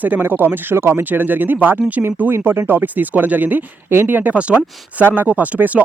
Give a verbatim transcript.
అయితే మనకు కామెంట్ సెక్షన్లో కామెంట్ చేయడం జరిగింది. వాటి నుంచి మేము టూ ఇంపార్టెంట్ టాపిక్స్ తీసుకోవడం జరిగింది. ఏంటి అంటే ఫస్ట్ వన్, సార్ నాకు ఫస్ట్ పేజ్లో